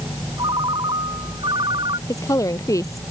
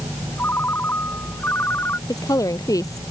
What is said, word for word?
His color increased.